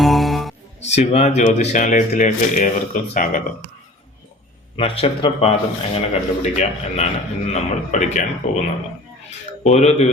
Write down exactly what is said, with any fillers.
ശിവ ജ്യോതിശാലയത്തിലേക്ക് ഏവർക്കും സ്വാഗതം. നക്ഷത്രപാദം എങ്ങനെ കണ്ടുപിടിക്കാം എന്നാണ് ഇന്ന് നമ്മൾ പഠിക്കാൻ പോകുന്നത്. ഓരോ ദിവസവും